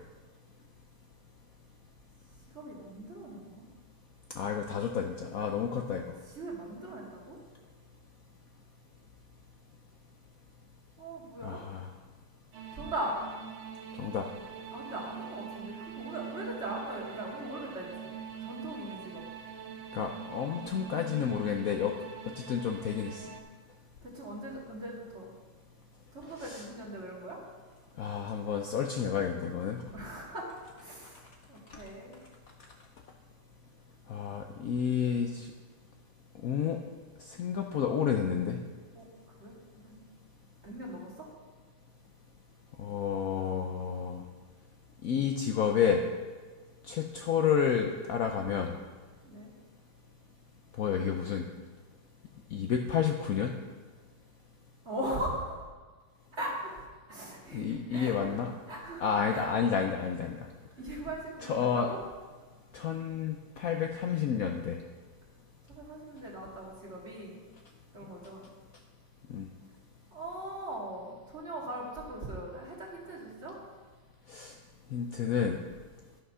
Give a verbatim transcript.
수업이 만들어낸 거? 아 이거 다 줬다 진짜. 아 너무 컸다 이거. 지우에 만들어낸다고? 어 뭐야? 아. 정답. 정답. 아 근데 아닌 거 같은데. 오래 오래된지 알았다. 일단 오래됐다 했지. 전통 이미지가. 그러니까 엄청까지는 모르겠는데 여, 어쨌든 좀 되긴 있어. 대충 언제 언제부터? 천구백구십 년대 왜 이런 거야? 아 한번 썰칭 해봐야겠네 이거는. 오케이. 아 이 오 생각보다 오래됐는데. 어 그래? 백 년 넘었어? 어 이 직업의 최초를 따라가면 네? 뭐야 이게 무슨 이백팔십구 년? 어? 이, 이게 맞나? 아 아니다 아니다 아니다 아니다 아니다. 저 천팔백삼십 년대. 천팔백삼십 년대 나왔다고 직업이 이런 거죠? 음. 어 전혀 가를 못 잡고 있어요. 살짝 힌트 주시죠? 힌트는